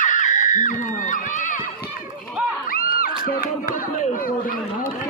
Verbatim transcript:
Seventh play for the North